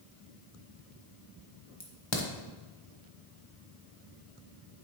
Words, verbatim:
(no speech)